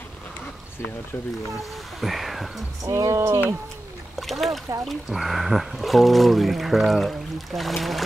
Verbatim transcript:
See how chubby you are. Let's see oh. your teeth. Come on, Patty. Holy crap.